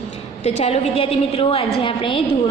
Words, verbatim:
તો ચાલો વિદ્યાર્થી મિત્રો, આજે આપણે ધોરણ